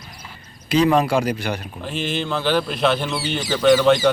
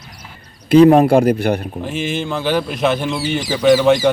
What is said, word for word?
ਕੀ ਮੰਗ ਕਰਦੇ ਪ੍ਰਸ਼ਾਸਨ ਕੋਲ? ਅਸੀਂ ਇਹ ਮੰਗ ਕਰਦੇ ਪ੍ਰਸ਼ਾਸਨ ਨੂੰ ਵੀ ਕਿ ਪੈਰਵਾਈ ਕਰ